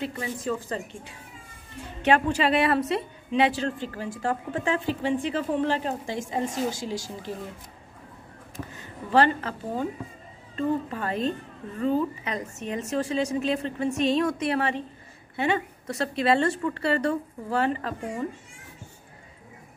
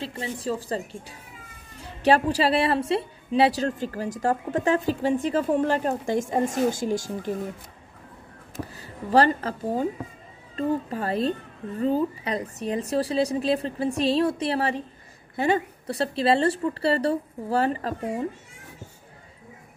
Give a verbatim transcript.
Frequency of circuit. क्या पूछा गया हमसे? Natural frequency. तो आपको पता है फ्रीक्वेंसी का फॉर्मूला क्या होता है इस एलसी ऑसिलेशन के लिए? One upon two pi root LC. LC oscillation के लिए फ्रीक्वेंसी यही होती है हमारी, है ना। तो सबकी वैल्यूज पुट कर दो। One upon